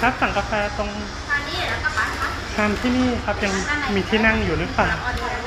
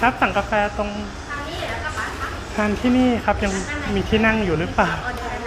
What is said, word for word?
ครับสั่งกาแฟตรงทานนี่แล้วก็ไปทานที่นี่ครับยังมีที่นั่งอยู่หรือเปล่า